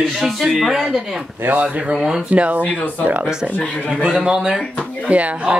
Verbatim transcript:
She just see, branded him. They all have different ones? No, they're all the same. You put them on there? Yeah.